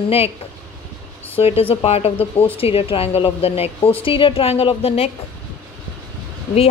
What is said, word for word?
neck. So it is a part of the posterior triangle of the neck. Posterior triangle of the neck, we